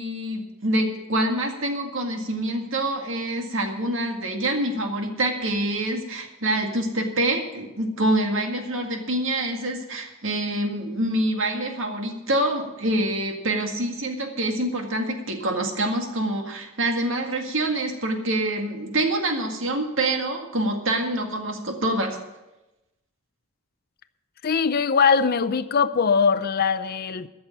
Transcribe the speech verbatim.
Y de cuál más tengo conocimiento es algunas de ellas. Mi favorita que es la del Tustepec con el baile Flor de Piña. Ese es eh, mi baile favorito, eh, pero sí siento que es importante que conozcamos como las demás regiones porque tengo una noción, pero como tal no conozco todas. Sí, yo igual me ubico por la del